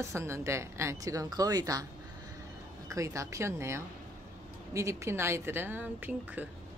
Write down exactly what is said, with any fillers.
었는데 예, 지금 거의 다 거의 다 피었네요. 미리 핀 아이들은 핑크,